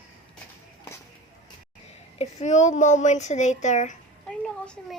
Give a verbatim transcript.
A few moments later. Ay, naku, si Mary.